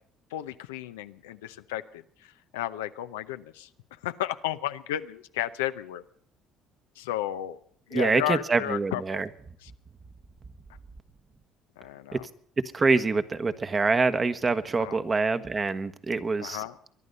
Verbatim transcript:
fully clean and, and disinfected. And I was like, oh my goodness. Oh my goodness, cats everywhere. So yeah, yeah it gets are, everywhere there. It's it's crazy with the with the hair. I had I used to have a chocolate lab, and it was uh-huh.